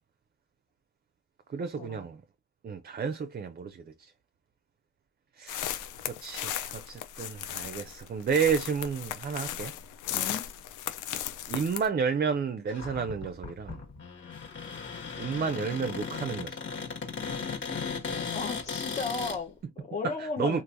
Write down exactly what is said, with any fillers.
그래서 어. 그냥 음, 자연스럽게 그냥 멀어지게 됐지. 그렇지. 어쨌든 알겠어. 그럼 내 질문 하나 할게. 응? 입만 열면 냄새나는 녀석이랑 입만 열면 욕하는 녀석. 아 진짜 어려운 거 너무